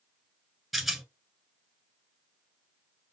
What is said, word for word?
(no speech)